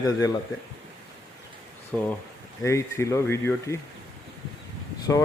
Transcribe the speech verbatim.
জেলাতে। সো এই ছিল ভিডিওটি।